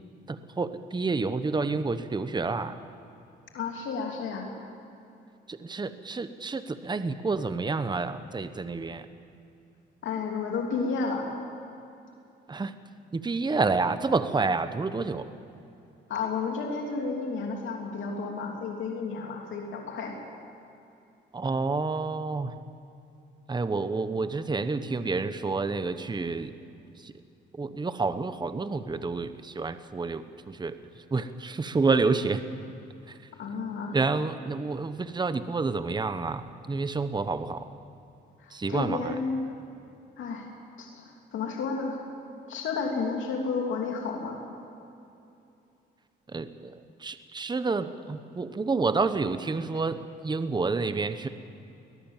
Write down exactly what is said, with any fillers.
他后毕业以后就到英国去留学啦。啊，是呀是呀。这是是是怎？哎，你过得怎么样啊？在在那边？哎，我都毕业了。啊，你毕业了呀？这么快呀？读了多久？啊，我们这边就是一年的项目比较多嘛，所以就一年了，所以比较快。哦，哎，我我我之前就听别人说那个去，我有好多好多同学都喜欢出国留出学，不出出国留学。啊，然后那我我不知道你过得怎么样啊？那边生活好不好？习这惯吗还？边，哎，怎么说呢？吃的肯定是不如国内好嘛。呃，吃吃的不不过我倒是有听说英国的那边是